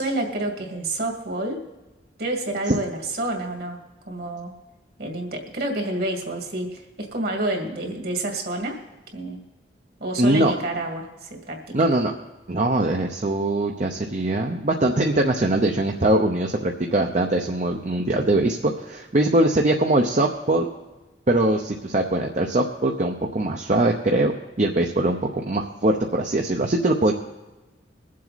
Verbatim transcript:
Venezuela creo que es de softball, debe ser algo de la zona, ¿no? Como el inter... creo que es el béisbol, sí. Es como algo de, de- de esa zona, que... o solo en No, Nicaragua se no, practica. no, no. No, eso ya sería bastante internacional. De hecho, en Estados Unidos se practica bastante. Es un mu- mundial de béisbol. Béisbol sería como el softball, pero si tú sabes, bueno, está el softball, que es un poco más suave, creo, y el béisbol es un poco más fuerte, por así decirlo. Así te lo puedo